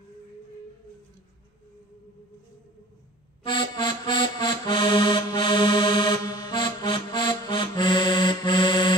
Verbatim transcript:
(no speech)